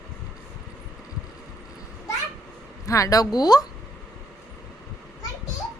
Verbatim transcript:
हां डॉगू